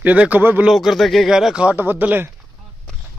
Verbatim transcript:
ये देखो भाई ब्लॉगर तो क्या कह रहा है, खाट बदले